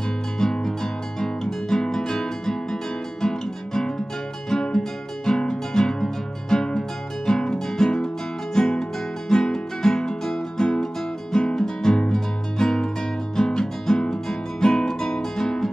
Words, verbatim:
(no speech)